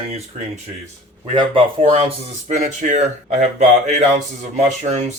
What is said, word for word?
use cream cheese. We have about four ounces of spinach here. I have about eight ounces of mushrooms.